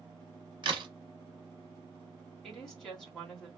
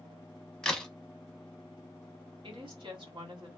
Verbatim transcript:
It is just one of the